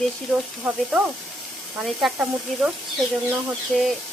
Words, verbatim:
বেশি রোস্ট হবে তো, মানে চারটা মুরগির রোস্ট, সেজন্য হচ্ছে